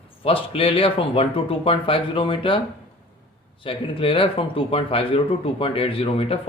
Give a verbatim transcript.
First clay layer from one to two point five zero meter, second clay layer from two point five zero to two point eight zero meter.